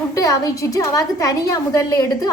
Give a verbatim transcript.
விட்டு அவிச்சிட்டு அவாக்கு தனியாக முதல்ல எடுத்து